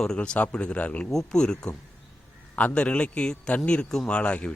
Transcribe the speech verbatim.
அவர்கள் சாப்பிடுகிறார்கள். உப்பு இருக்கும். அந்த நிலைக்கு தண்ணீருக்கும் ஆளாகிவிடும்.